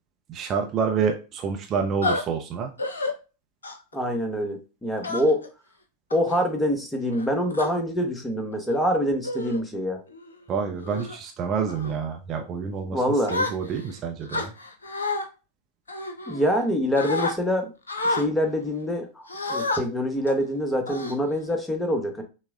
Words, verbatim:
Şartlar ve sonuçlar ne olursa olsun ha. Aynen öyle. Yani o o harbiden istediğim. Ben onu daha önce de düşündüm mesela. Harbiden istediğim bir şey ya. Vay be, ben hiç istemezdim ya. Ya oyun olmasının Vallahi. sebebi o değil mi sence de? Yani ileride mesela şey ilerlediğinde, e, teknoloji ilerlediğinde zaten buna benzer şeyler olacak. Hani